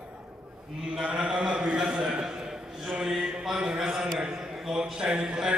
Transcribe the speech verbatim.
なかなかうまくいかず、非常にファンの皆さんの期待に応え